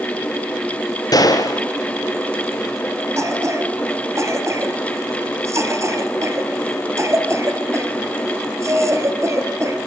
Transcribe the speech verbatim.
(no speech)